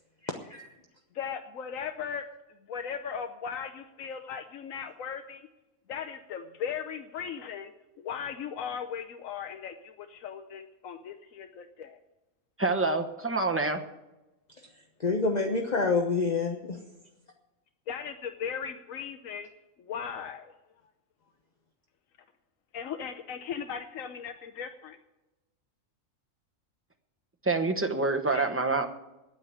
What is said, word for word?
that whatever whatever of why you feel like you're not worthy, that is the very reason why you are where you are and that you were chosen on this here good day. Hello. Come on now. Girl, you're going to make me cry over here. That is the very reason why. And, and, and can't nobody tell me nothing different. Damn, you took the words right out of my mouth.